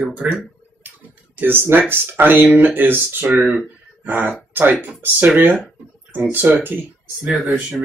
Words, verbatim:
Okay. His next aim is to uh, take Syria and Turkey. Следующим